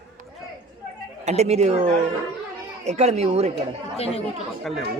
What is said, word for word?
అంటే మీరు ఎక్కడ మీ ఊరు ఎక్కడ?